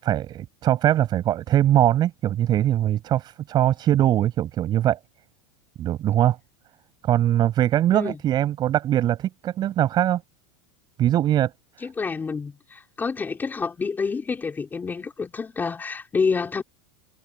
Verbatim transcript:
phải cho phép là phải gọi thêm món ấy, kiểu như thế thì mới cho cho chia đồ ấy, kiểu kiểu như vậy. Đúng, đúng không? Còn về các nước ấy Ừ, thì em có đặc biệt là thích các nước nào khác không? Ví dụ như là chắc là mình có thể kết hợp đi Ý đi, tại vì em đang rất là thích ờ, đi ờ, thăm